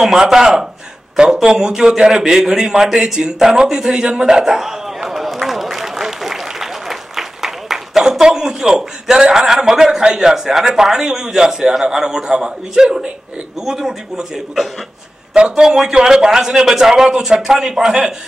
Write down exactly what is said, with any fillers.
માતા તરતો મૂક્યો ત્યારે બે ઘડી માટે ચિંતા નહોતી થઈ જન્મદાતા. તરતો મૂક્યો ત્યારે આને મગર ખાઈ જશે, આને પાણી વયું જશે, આને મોઢામાં વિચાર્યું નહીં, એક દૂધનું ટીપું નથી આપ્યું. તરતો મૂક્યો, અરે પાંચ ને બચાવવા તું છઠ્ઠા ની પાસે